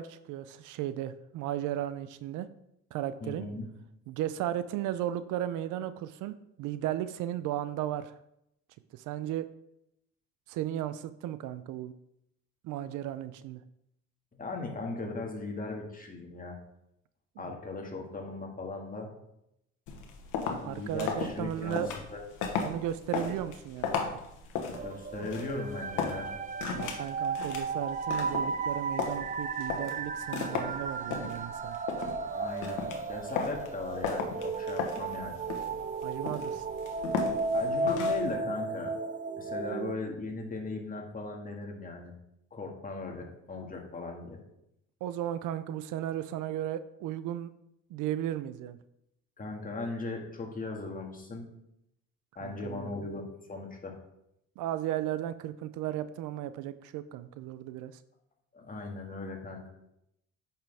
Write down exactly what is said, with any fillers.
çıkıyor şeyde, maceranın içinde karakterin. Hı hı. Cesaretinle zorluklara meydan okursun. Liderlik senin doğanda var çıktı. Sence seni yansıttı mı kanka bu maceranın içinde? Yani kanka biraz lider bir kişiyim ya. Arkadaş ortamında falan da Arkadaş lider kişilik ortamında yansıtı onu gösterebiliyor musun yani? gösterebiliyorum bence ya. Sen kanka cesaretinle zorluklara meydan okuyup liderlik senin doğanda var yani insan. Aynen. Cesaret de var yani. Yok şey yapmam yani. Acımaz mısın? Acımam değil de kanka. Mesela böyle yeni deneyimler falan denerim yani. Korkmam öyle olacak falan diye. O zaman kanka bu senaryo sana göre uygun diyebilir miyiz yani? Kanka bence çok iyi hazırlamışsın. Bence bana uygun sonuçta. Bazı yerlerden kırpıntılar yaptım ama yapacak bir şey yok kanka. Zordu biraz. Aynen öyle kanka.